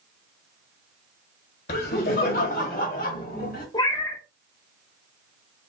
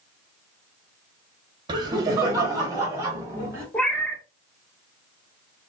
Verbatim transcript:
(no speech)